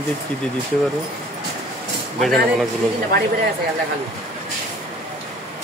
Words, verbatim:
কি দিয়ে দিতে পারবো? বাড়ি বেড়ে গেছে